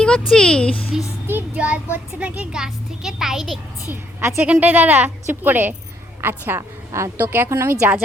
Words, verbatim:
কি করছিস? বৃষ্টির জল পড়ছে নাকি গাছ থেকে তাই দেখছি। আচ্ছা এখানটায় দাঁড়া চুপ করে। আচ্ছা তোকে এখন আমি যা